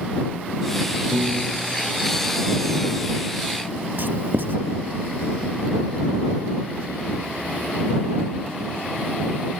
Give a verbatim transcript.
(no speech)